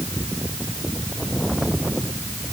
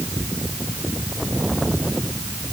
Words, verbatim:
(no speech)